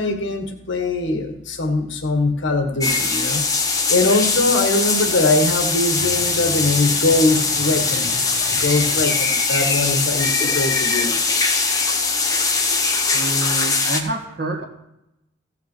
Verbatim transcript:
again to play some some Call of Duty, you know. And also, I remember that I have this game that the name is Ghost Recon. Ghost Recon. That one is I used to play with you. Mm, I have heard